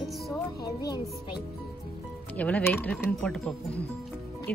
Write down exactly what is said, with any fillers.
It's so heavy and spiky. எவ்வளவு weight இருக்குன்னு போட்டு பாப்போம்.